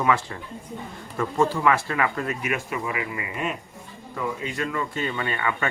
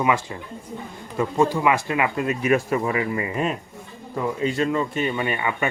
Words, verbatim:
প্রথম আসলেন তো প্রথম আসলেন আপনাদের গৃহস্থ ঘরের মেয়ে, হ্যাঁ, তো এই জন্য কি মানে আপনার